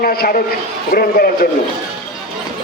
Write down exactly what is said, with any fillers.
স্মারক গ্রহণ করার জন্য।